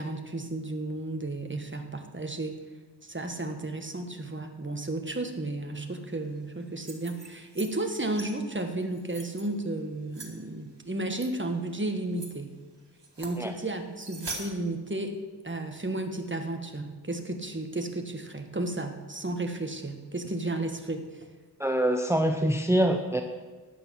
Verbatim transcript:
différentes cuisines du monde et, et faire partager. Ça, c'est intéressant, tu vois. Bon, c'est autre chose, mais euh, je trouve que, je trouve que c'est bien. Et toi, si un jour tu avais l'occasion de... Imagine, tu as un budget illimité. Et on te Ouais. dit, ah, ce budget illimité, euh, fais-moi une petite aventure. Qu'est-ce que tu, qu'est-ce que tu ferais? Comme ça, sans réfléchir. Qu'est-ce qui te vient à l'esprit? Euh, sans réfléchir, ben,